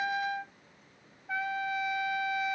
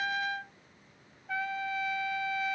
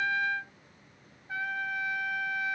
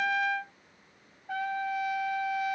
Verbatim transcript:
(no speech)